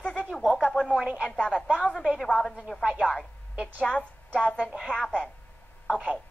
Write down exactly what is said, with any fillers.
It's as if you woke up one morning and found a thousand baby robins in your front yard. It just doesn't happen. Okay,